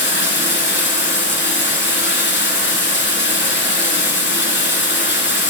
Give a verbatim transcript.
(no speech)